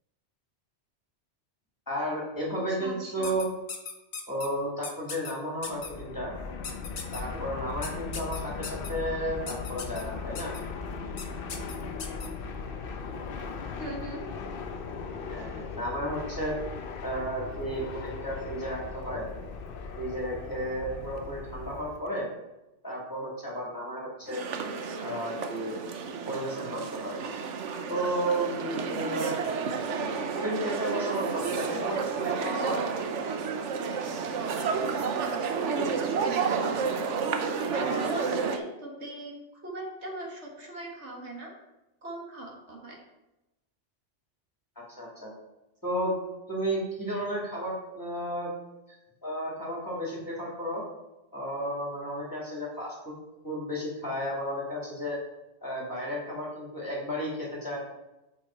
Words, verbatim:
আর এভাবে কিন্তু ও তারপর যে নামানো হয় প্রোটিনটা, তারপর নামানো কিন্তু আমার সাথে সাথে তারপর যায় না, তাই না? নামানো হচ্ছে এই প্রোটিনটা ফ্রিজে রাখতে হয়, ফ্রিজে রেখে পুরোপুরি ঠান্ডা হওয়ার পরে তারপর হচ্ছে আবার নামায় হচ্ছে আহ এই পরিবেশন করতে হয়। তো ফ্রিজে বসে তবে খুব একটা সবসময় খাওয়া হয় না, কম খাওয়া হয়। আচ্ছা আচ্ছা। তো তুমি কি ধরনের খাবার আহ আহ, খাবার খাওয়া বেশি প্রেফার করো? আহ, মানে অনেকে আছে যে ফাস্ট ফুড ফুড বেশি খায়, আবার অনেকে আছে যে আহ, বাইরের খাবার কিন্তু একবারেই খেতে চায়।